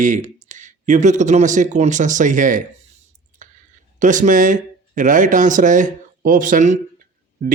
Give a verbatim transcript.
विपरीत कथनों में से कौन सा सही है? तो इसमें राइट आंसर है ऑप्शन